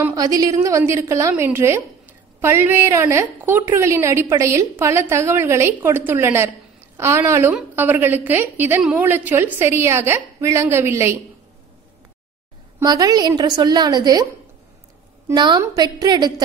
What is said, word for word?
நாம் அதிலிருந்து வந்திருக்கலாம் என்று பல்வேறான கூற்றுகளின் அடிப்படையில் பல தகவல்களை கொடுத்துள்ளனர். ஆனாலும் அவர்களுக்கு இதன் மூலச்சொல் சரியாக விளங்கவில்லை. மகள் என்ற சொல்லானது நாம் பெற்றெடுத்த